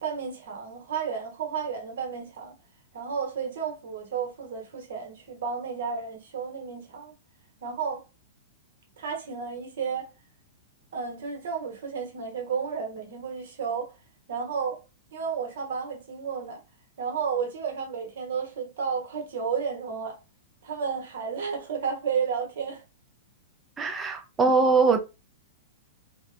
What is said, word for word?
半面墙，花园后花园的半面墙，然后所以政府就负责出钱去帮那家人修那面墙，然后他请了一些，嗯，就是政府出钱请了一些工人每天过去修，然后因为我上班会经过那儿，然后我基本上每天都是到快九点钟了，他们还在喝咖啡聊天。哦，